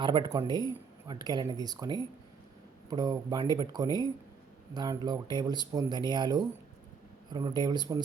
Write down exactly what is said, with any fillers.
ఆరబెట్టుకోండి. అరటికాయలన్నీ తీసుకొని ఇప్పుడు బాండి పెట్టుకొని దాంట్లో ఒక టేబుల్ స్పూన్ ధనియాలు, రెండు టేబుల్ స్పూన్